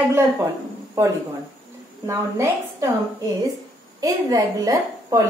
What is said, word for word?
regular poly polygon. Now next term is irregular polygon.